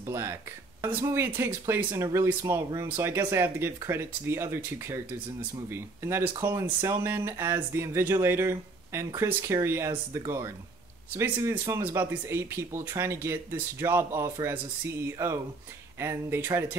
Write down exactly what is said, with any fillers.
black. Now this movie it takes place in a really small room, so I guess I have to give credit to the other two characters in this movie. And that is Colin Selman as the Invigilator and Chris Carey as the guard. So basically this film is about these eight people trying to get this job offer as a C E O, and they try to take